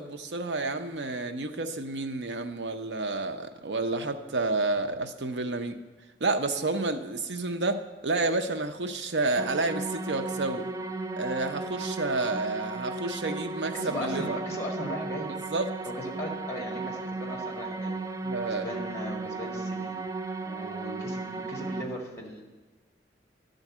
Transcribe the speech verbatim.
بص لها يا عم، نيوكاسل مين يا عم، ولا ولا حتى استون فيلا مين؟ لا بس هما السيزون ده، لا يا باشا انا هخش الاعب السيتي واكسبه. آه، هخش هخش اجيب مكسب كسبوا من ارسنال ليفربول. كسبوا ارسنال رايح جاي. هو بالظبط. كسب أر- يعني مثلا كسبان ارسنال رايح جاي، آه، وكسبان وكسبان السيتي، وكسب وكسب الليفر في